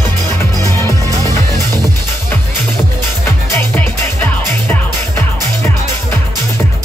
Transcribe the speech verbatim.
(no speech)